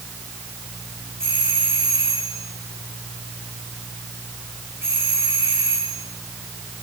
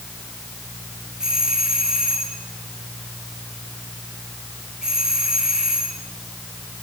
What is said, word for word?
(no speech)